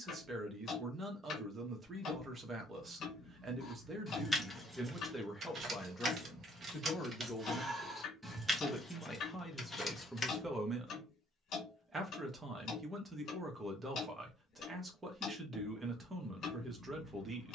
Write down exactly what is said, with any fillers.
Hesperides were none other than the three daughters of Atlas, and it was their duty, in which they were helped by a dragon, to guard the golden apples, so that he might hide his face from his fellow men. After a time he went to the oracle at Delphi to ask what he should do in atonement for his dreadful deed.